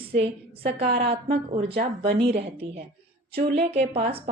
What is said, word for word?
से सकारात्मक ऊर्जा बनी रहती है। चूल्हे के पास